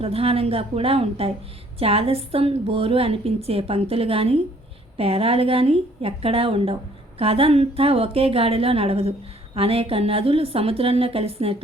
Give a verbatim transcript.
ప్రధానంగా కూడా ఉంటాయి. చాదస్తం, బోరు అనిపించే పంక్తులు కానీ పేరాలు కానీ ఎక్కడా ఉండవు. కథ అంతా ఒకే గాడిలో నడవదు. అనేక నదులు సముద్రంలో కలిసినట్టు